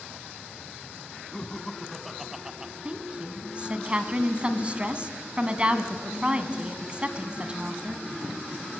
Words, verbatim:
Thank you, said Catherine in some distress, from a doubt of the propriety of accepting such an offer.